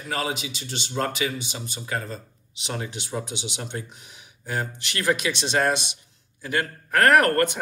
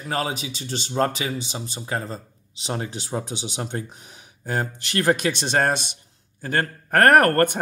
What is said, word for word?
technology to disrupt him, some some kind of a sonic disruptors or something. Uh, Shiva kicks his ass, and then, I don't know what's happening.